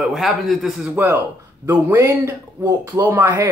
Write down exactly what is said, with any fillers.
But what happens is this as well. The wind will blow my hair.